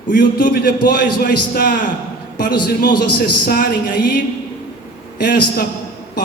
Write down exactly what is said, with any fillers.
O YouTube depois vai estar para os irmãos acessarem aí esta